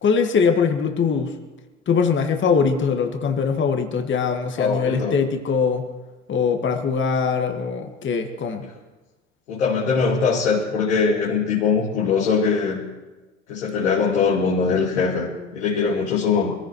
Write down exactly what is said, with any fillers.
¿Cuál sería, por ejemplo, tu, tu personaje favorito, de los, tu campeón favorito, ya no sé, a nivel Favorito. estético o para jugar o qué, cómo? Justamente me gusta Seth porque es un tipo musculoso que, que se pelea con todo el mundo, es el jefe. Y le quiero mucho a su mamá.